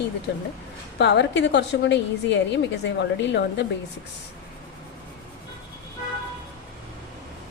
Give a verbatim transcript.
ചെയ്തിട്ടുണ്ട്. അപ്പോൾ അവർക്കിത് കുറച്ചും കൂടി ഈസി ആയിരിക്കും, because I already learn the basics.